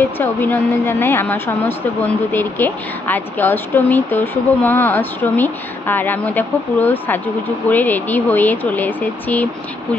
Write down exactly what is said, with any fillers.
শুভেচ্ছা অভিনন্দন জানাই আমার সমস্ত বন্ধুদেরকে। আজকে অষ্টমী, তো শুভ মহা অষ্টমী। আর আমি দেখো পুরো সাজুগুজু করে রেডি হয়ে চলে এসেছি